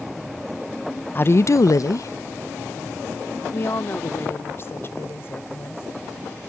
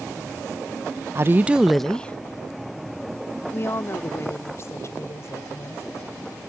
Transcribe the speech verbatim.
How do you do, Lily? We all know the way to reach such meetings like this.